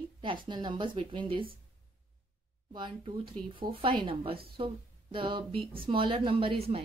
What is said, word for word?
rational numbers between these one, two, three, four, five numbers. So the big smaller number is my